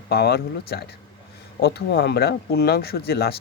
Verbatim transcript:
পাওয়ার হলো চার, অথবা আমরা পূর্ণাংশ যে লাস্ট